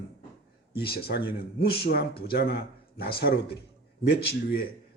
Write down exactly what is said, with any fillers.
이 세상에는 무수한 부자나 나사로들이 며칠 후에